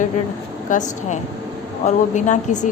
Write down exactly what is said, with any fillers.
कस्ट है और वो बिना किसी